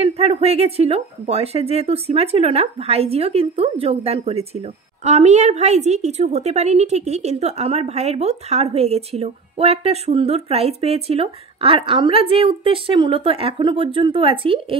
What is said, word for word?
Third হয়ে গেছিল, বয়সের যেহেতু সীমা ছিল না, ভাইজিও কিন্তু যোগদান করেছিল। আমি আর ভাইজি কিছু হতে পারিনি ঠিকই, কিন্তু আমার ভাইয়ের বউ থার্ড হয়ে গেছিল, ও একটা সুন্দর প্রাইজ পেয়েছিল। আর আমরা যে উদ্দেশ্যে মূলত এখনো পর্যন্ত আছি, এই